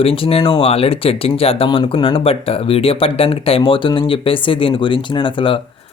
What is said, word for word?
గురించి నేను ఆల్రెడీ చర్చింగ్ చేద్దాం అనుకున్నాను. బట్ వీడియో పడడానికి టైం అవుతుందని చెప్పేసి దీని గురించి నేను అసలు